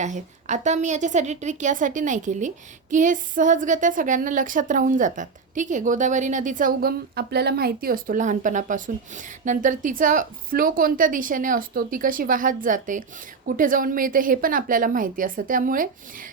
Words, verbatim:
आहेत. आता मी याच्यासाठी ट्रिक यासाठी नाही केली की हे सहजगत्या सगळ्यांना लक्षात राहून जातात. ठीक आहे, गोदावरी नदीचा उगम आपल्याला माहिती असतो लहानपणापासून. नंतर तिचा फ्लो कोणत्या दिशेने असतो, ती कशी वाहत जाते, कुठे जाऊन मिळते हे पण आपल्याला माहिती असतं. त्यामुळे